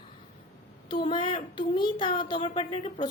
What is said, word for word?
তোমার তুমি তা তোমার পার্টনারকে